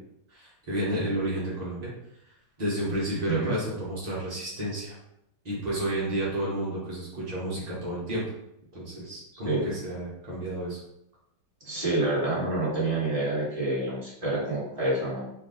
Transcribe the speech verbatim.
que viene el origen de Colombia, desde un principio era para eso, para mostrar resistencia. Y pues hoy en día todo el mundo pues escucha música todo el tiempo. Entonces, como que Sí, se ha cambiado eso. sí, la verdad, bueno, no tenía ni idea de que la música era como para eso, ¿no?